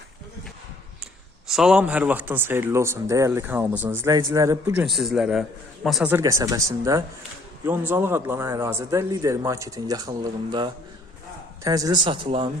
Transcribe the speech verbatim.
Salam, hər vaxtınız xeyirli olsun dəyərli kanalımızın izləyiciləri. Bugün sizlərə Masazır qəsəbəsində Yoncalıq adlanan ərazidə Lider Marketin yaxınlığında təcili satılan